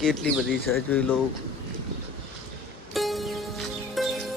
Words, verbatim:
કેટલી બધી છે જોઈ લો.